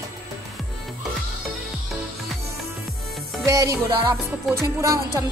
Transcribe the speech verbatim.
Very good. और आप इसको पोछें पूरा